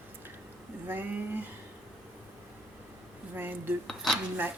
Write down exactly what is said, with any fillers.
vingt, vingt-deux millimètres.